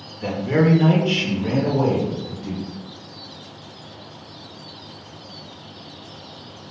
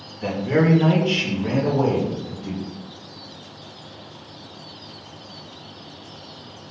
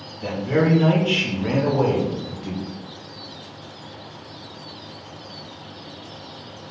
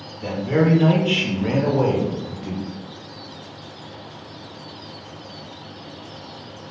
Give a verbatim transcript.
That very night she ran away with the Duke.